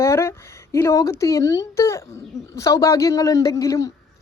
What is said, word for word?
വേറെ ഈ ലോകത്ത് എന്ത് സൗഭാഗ്യങ്ങളുണ്ടെങ്കിലും